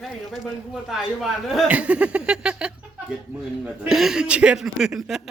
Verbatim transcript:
แม่งไปเบิ่งกูตายอยู่บ้านเด้อเจ็ดหมื่นแบบเจ็ดหมื่น